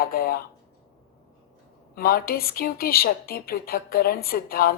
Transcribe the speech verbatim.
गया। मॉन्टेस्क्यू की शक्ति पृथक्करण सिद्धांत